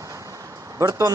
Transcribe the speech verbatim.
बर्तन